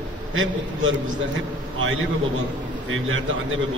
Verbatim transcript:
Hem okullarımızda hem aile ve baba evlerde anne ve baba